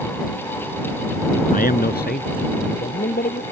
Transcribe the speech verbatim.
I am no saint.